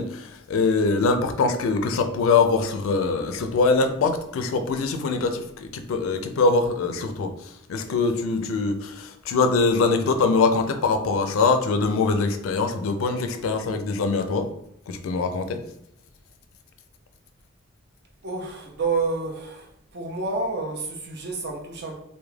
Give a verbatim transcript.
l'importance que, que ça pourrait avoir sur, euh, sur toi et l'impact, que ce soit positif ou négatif, qu'il peut, qu'il peut avoir euh, sur toi. Est-ce que tu, tu, tu as des anecdotes à me raconter par rapport à ça? Tu as de mauvaises expériences, de bonnes expériences avec des amis à toi que tu peux me raconter? Ouf, dans- pour moi, euh, ce sujet, ça me touche un